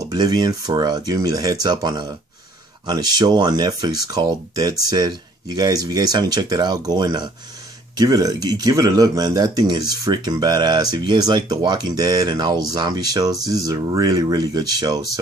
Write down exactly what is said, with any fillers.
Oblivion for uh, giving me the heads up on a on a show on Netflix called Dead Set. You guys, if you guys haven't checked it out, go and uh, give it a give it a look, man. That thing is freaking badass. If you guys like The Walking Dead and all zombie shows, this is a really really good show. So